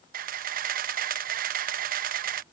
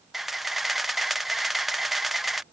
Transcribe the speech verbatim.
(no speech)